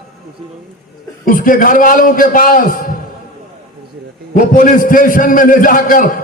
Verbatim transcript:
उसके घर वालों के पास वो पुलिस स्टेशन में ले जाकर